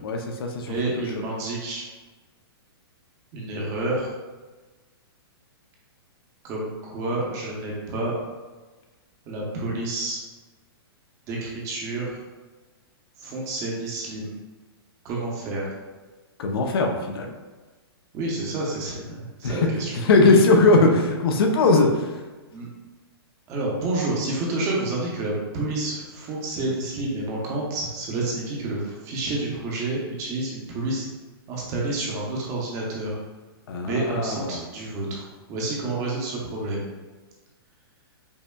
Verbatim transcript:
Ouais, c'est ça, c'est sur Et quelque il chose. m'indique une erreur, comme quoi je n'ai pas la police d'écriture Fontaine Slim. Comment faire? Comment faire au final? Oui, c'est ça, c'est la question. C'est la question qu'on se pose. Alors, bonjour, si Photoshop vous indique que la police Fontaine Slim est manquante, cela signifie que le fichier du projet utilise une police installée sur un autre ordinateur, ah. mais absente du vôtre. Voici comment résoudre ce problème.